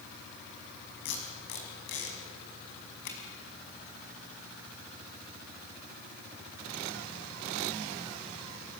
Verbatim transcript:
(no speech)